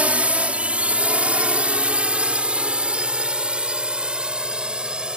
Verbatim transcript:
(no speech)